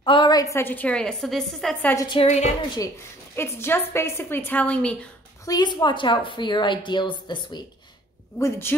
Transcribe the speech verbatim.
All right, Sagittarius. So this is that Sagittarian energy. It's just basically telling me, please watch out for your ideals this week. With